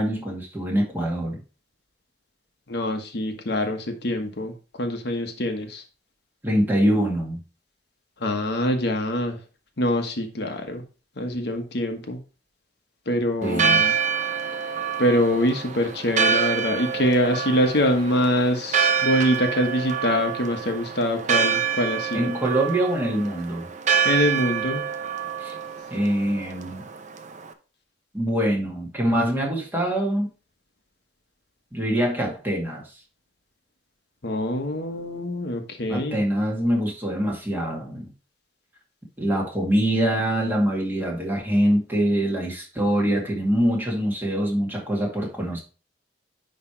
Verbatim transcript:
años cuando estuve en Ecuador. No, sí, claro, hace tiempo. ¿Cuántos años tienes? Treinta y uno. Ah, ya. No, sí, claro. Hace ya un tiempo. Sí. Pero, pero, uy, súper chévere, la verdad. ¿Y qué así la ciudad más bonita que has visitado, que más te ha gustado? ¿Cuál, cuál ha ¿En sido? Colombia o en el mundo? En el mundo. Eh, bueno, ¿qué más me ha gustado? Yo diría que Atenas. Oh, ok. Atenas me gustó demasiado. La comida, la amabilidad de la gente, la historia, tiene muchos museos, mucha cosa por conocer.